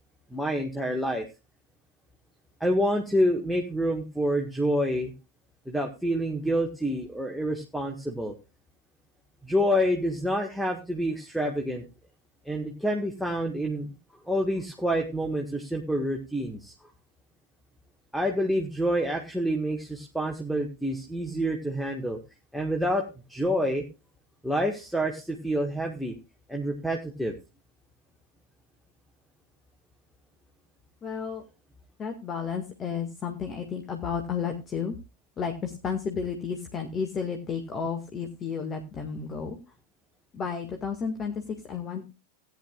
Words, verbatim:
my entire life. I want to make room for joy without feeling guilty or irresponsible. Joy does not have to be extravagant, and it can be found in all these quiet moments or simple routines. I believe joy actually makes responsibilities easier to handle, and without joy, life starts to feel heavy and repetitive. Well, that balance is something I think about a lot too. Like responsibilities can easily take off if you let them go. By two thousand twenty-six, I want